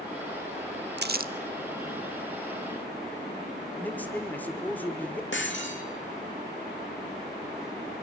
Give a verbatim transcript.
Next thing I suppose would be